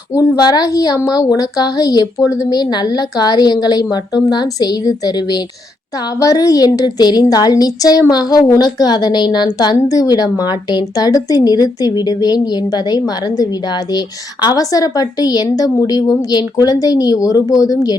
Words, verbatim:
உன் வராகி அம்மா உனக்காக எப்பொழுதுமே நல்ல காரியங்களை மட்டும்தான் செய்து தருவேன். தவறு என்று தெரிந்தால் நிச்சயமாக உனக்கு அதனை நான் தந்து விட மாட்டேன், தடுத்து நிறுத்தி விடுவேன் என்பதை மறந்து விடாதே. அவசரப்பட்டு எந்த முடிவும் என் குழந்தை நீ ஒருபோதும்